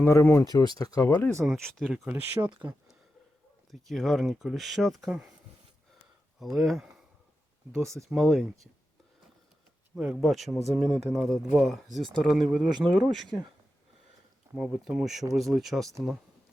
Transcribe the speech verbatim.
На ремонті ось така валіза на чотири коліщатка. Такі гарні коліщатка, але досить маленькі. Ну, як бачимо, замінити треба два зі сторони видвижної ручки. Мабуть, тому що везли часто на